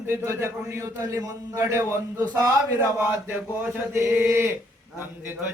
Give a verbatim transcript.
ಧ್ವಜ ಕುಣಿಯುತ್ತಲಿ ಮುಂದಡೆ ಒಂದು ಸಾವಿರ ವಾದ್ಯ ಘೋಷದೆ ನಂದಿ ಧ್ವಜ